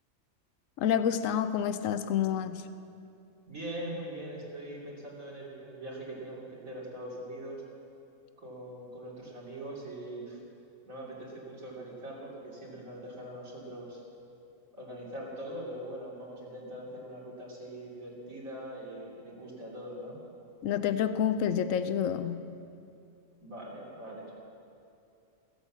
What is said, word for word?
Hola Gustavo, ¿cómo estás? ¿Cómo vas? Bien, muy bien. Estoy pensando en el viaje que tenemos que hacer a Estados Unidos con, con nuestros amigos y uf, no me apetece mucho organizarlo porque siempre nos dejan a nosotros organizar todo, pero bueno, vamos a intentar hacer una ruta así divertida y que les guste a todos, ¿no? No te preocupes, yo te ayudo. Vale, vale.